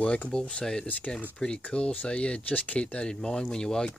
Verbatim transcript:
workable, so it's going to be pretty cool. So yeah, just keep that in mind when you are